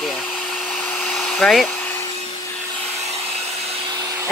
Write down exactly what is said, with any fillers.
here, right?